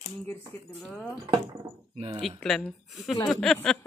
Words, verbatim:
Minggir sedikit dulu. Nah. Iklan. Iklan.